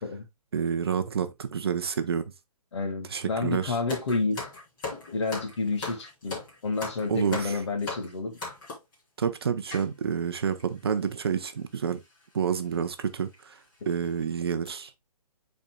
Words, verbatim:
Ee, rahatlattı, güzel hissediyorum. Aynen. Ben bir Teşekkürler. kahve koyayım. Birazcık yürüyüşe çıkayım. Ondan sonra tekrardan Olur. haberleşiriz olur. Tabii tabii Cihan, ee, şey yapalım. Ben de bir çay içeyim, güzel. Boğazım biraz kötü. Ee, iyi gelir.